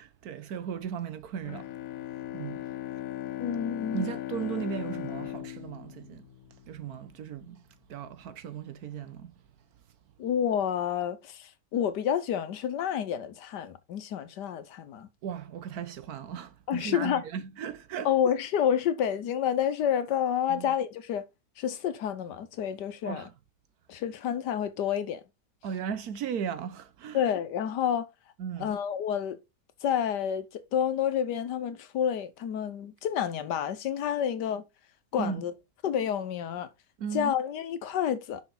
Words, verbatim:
对，所以会有这方面的困扰。嗯，你在多伦多那边有什么好吃的吗？最近有什么就是比较好吃的东西推荐吗？我我比较喜欢吃辣一点的菜嘛，你喜欢吃辣的菜吗？哇，我可太喜欢了，啊，我是是吧？南人。哦，我是我是北京的，但是爸爸妈妈家里就是是四川的嘛，所以就是哇，吃川菜会多一点。哦，原来是这样。对，然后，嗯，嗯、我在这多伦多这边，他们出了一他们这两年吧，新开了一个馆嗯子，特别有名儿，叫嗯，捏一筷子。